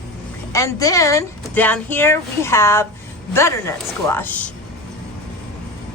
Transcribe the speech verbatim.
And then down here we have butternut squash.